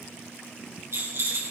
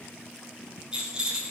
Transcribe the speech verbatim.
(no speech)